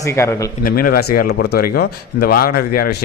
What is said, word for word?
ராசிக்காரர்கள், இந்த மீன ராசிக்காரர்களை பொறுத்த வரைக்கும் இந்த வாகன ரீதியான விஷயம்